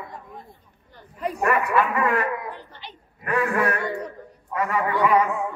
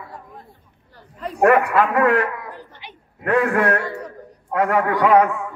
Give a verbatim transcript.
O kanlı teyze Azabı Faz